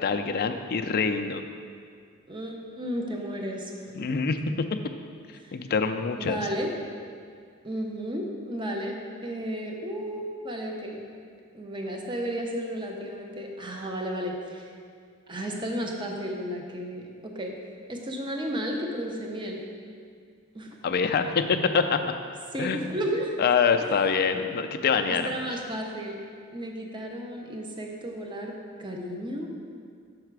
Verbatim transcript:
al gran y reino. Mm, mm, te mueres. Me quitaron muchas. Vale. Ujú, vale. Eh, uh, vale, ok. Venga, esta debería ser relativamente. Ah, vale, vale. Ah, esta es más fácil de la que. Ok. Esto es un animal que produce miel. ¿Abeja? Sí. Ah, está bien. No, ¿qué te Esta era bañaron? más fácil. Me quitaron insecto, volar, cariño.